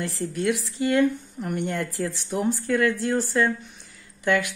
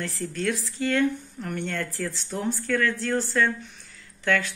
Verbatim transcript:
Сибирские. У меня отец в Томске родился. Так что